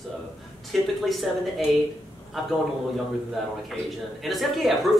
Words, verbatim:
So typically seven to eight. I've gone a little younger than that on occasion. And it's F D A approved.